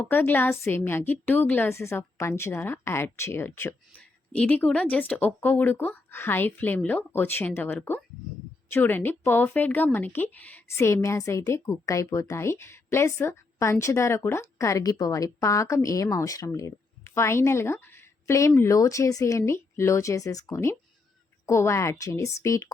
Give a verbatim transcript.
ఒక glass సేమియాకి two glasses of పంచదార add చేయొచ్చు. ఇది కూడా జస్ట్ ఒక్క ఉడుకు హై ఫ్లేమ్లో వచ్చేంత వరకు చూడండి. పర్ఫెక్ట్గా మనకి సేమియాస్ అయితే కుక్ అయిపోతాయి. ప్లస్ పంచదార కూడా కరిగిపోవాలి, పాకం ఏం అవసరం లేదు. ఫైనల్గా ఫ్లేమ్ లో చేసేయండి. లో చేసేసుకొని కోవా యాడ్ చేయండి. స్వీట్